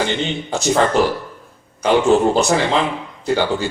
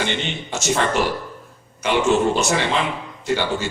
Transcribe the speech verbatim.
Ini achievable. Kalau dua puluh persen memang tidak begitu.